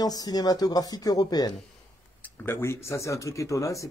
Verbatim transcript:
cinématographique européenne. Ben oui, ça c'est un truc étonnant.